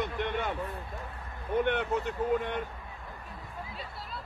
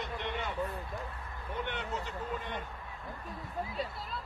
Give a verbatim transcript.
Håll era positioner.